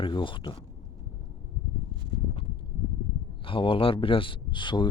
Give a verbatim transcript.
yoktu. Havalar biraz soğuk.